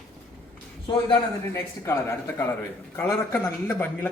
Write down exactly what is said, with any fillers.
So ഇതാണ് അതിന്റെ next colour, അടുത്ത കളർ വരുന്നത്. കളറൊക്കെ നല്ല ഭംഗിയുള്ള